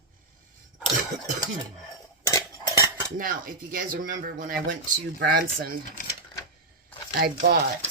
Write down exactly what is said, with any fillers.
Now, if you guys remember when I went to Bronson, I bought